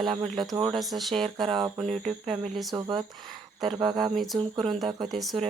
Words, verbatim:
त्याला म्हटलं थोडंसं शेअर करावं आपण यूट्यूब फॅमिलीसोबत. तर बघा मी झूम करून दाखवते सूर्य